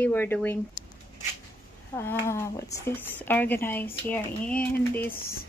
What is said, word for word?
We're doing uh what's this, organized here in this